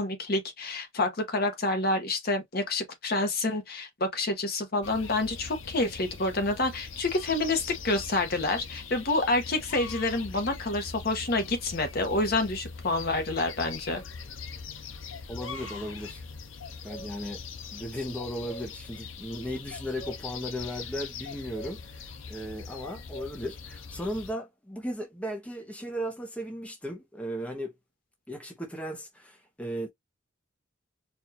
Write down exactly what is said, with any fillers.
komiklik, farklı karakterler, işte, yakışıklı prensin bakış açısı falan bence çok keyifliydi bu arada. Neden? Çünkü feministlik gösterdiler ve bu erkek seyircilerin bana kalırsa hoşuna gitmedi. O yüzden düşük puan verdiler bence. Olabilir, olabilir. Ben yani dediğin doğru olabilir. Şimdi neyi düşünerek o puanları verdiler bilmiyorum. Ee, ama olabilir. Sonunda bu kez belki şeyler aslında sevinmiştim. Ee, hani yakışıklı prens e,